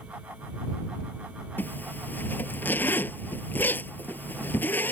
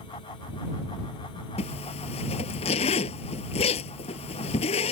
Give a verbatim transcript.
(no speech)